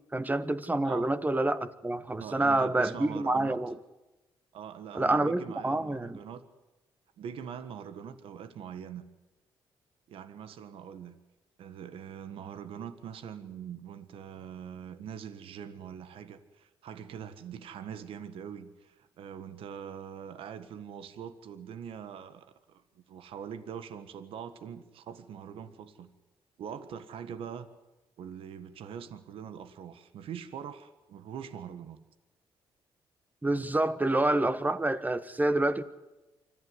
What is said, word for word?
فمش عارف انت بتسمع مهرجانات ولا لا الصراحه، بس اه انت انا ب- بتسمع بيجي معايا مهرجانات؟ برضه. اه لا، لا انا انا بيجي بسمع معايا اه يعني. المهرجانات، بيجي معايا المهرجانات اوقات معينة. يعني مثلا اقول لك، آه، المهرجانات مثلا وانت نازل الجيم ولا حاجة، حاجة كده هتديك حماس جامد قوي. آه، وانت قاعد في المواصلات والدنيا وحواليك دوشة ومصدعة، تقوم حاطط مهرجان فصل. وأكتر حاجة بقى واللي بتشهيصنا كلنا الأفراح، مفيش فرح مفيهوش مهرجانات. بالظبط، اللي هو الافراح بقت اساسيه دلوقتي